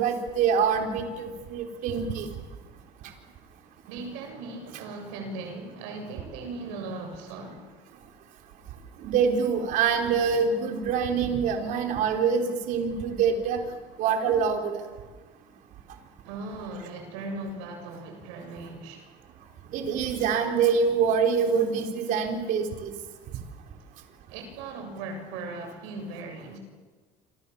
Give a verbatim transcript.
but they are a bit flinky. They can be, uh, can they? I think they need a lot of sun. They do, and uh, good draining. uh, Mine always seem to get uh, waterlogged. Ah, the eternal battle with drainage. It is, and then you worry about disease and pests. It's a lot of work for a few berries.